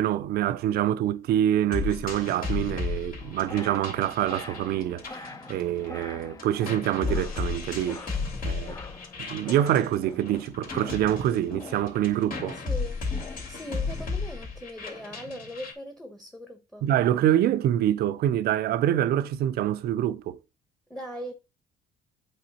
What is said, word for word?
No, me- aggiungiamo tutti, noi due siamo gli admin e aggiungiamo anche la, fa- la sua famiglia e eh, poi ci sentiamo direttamente lì. Eh, io farei così, che dici? Pro- procediamo così, iniziamo con il gruppo. Sì, sì, secondo me è un'ottima idea. Allora, lo vuoi fare tu questo gruppo? Dai, lo creo io e ti invito, quindi dai, a breve allora ci sentiamo sul gruppo. Dai,